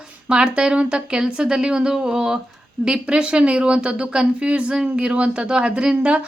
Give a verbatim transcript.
ಮಾಡ್ತಾ ಇರುವಂಥ ಕೆಲಸದಲ್ಲಿ ಒಂದು ಡಿಪ್ರೆಷನ್ ಇರುವಂಥದ್ದು, ಕನ್ಫ್ಯೂಸಿಂಗ್ ಇರುವಂಥದ್ದು, ಅದರಿಂದ